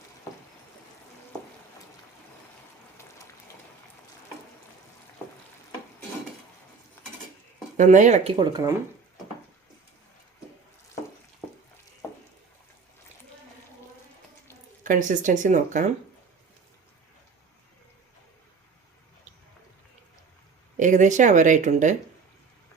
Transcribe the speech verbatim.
നന്നായി ഇളക്കി കൊടുക്കണം. കൺസിസ്റ്റൻസി നോക്കാം. ഏകദേശം ആവാറായിട്ടുണ്ട്.